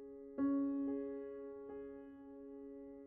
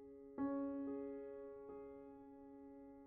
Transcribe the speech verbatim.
(no speech)